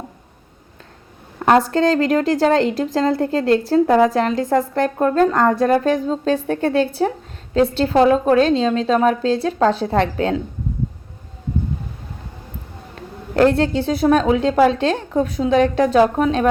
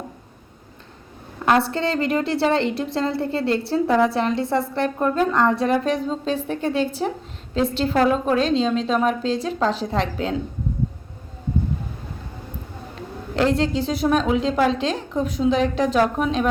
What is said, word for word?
আজকের এই ভিডিওটি যারা ইউটিউব চ্যানেল থেকে দেখছেন তারা চ্যানেলটি সাবস্ক্রাইব করবেন, আর যারা ফেসবুক পেজ থেকে দেখছেন পেজটি ফলো করে নিয়মিত আমার পেজের পাশে থাকবেন। এই যে কিছু সময় উল্টে পাল্টে খুব সুন্দর একটা যখন এবার